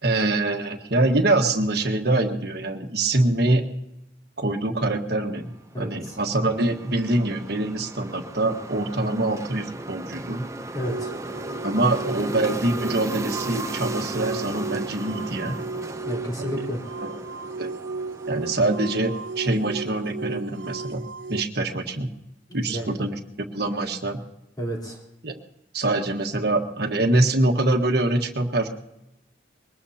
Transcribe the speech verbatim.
Ee, Ya yine aslında şeyde gidiyor yani isim mi koyduğu karakter mi? Hani Evet. Hasan Ali bildiğin gibi belirli standartta ortalama altı bir futbolcuydu. Evet. Ama o verdiği mücadelesi, çabası her zaman bence iyiydi yani. Ya kesinlikle. Hani e, yani sadece şey maçına örnek verebilirim mesela. Beşiktaş maçını. üç Yani sıfırdan üç yapılan maçta. evet. Yani sadece mesela hani En-Nesyri'nin o kadar böyle öne çıkan